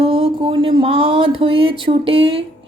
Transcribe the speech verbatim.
কোন মা ধয়ে ছুটে